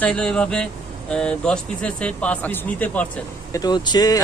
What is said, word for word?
চাইলে এভাবে দশ পিসের সেট পাঁচ পিস নিতে পারছেন। এটা হচ্ছে